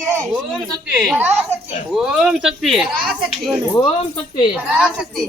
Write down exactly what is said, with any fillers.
ఓం శక్తి ఓం శక్తి ఓం శక్తి ఓం శక్తి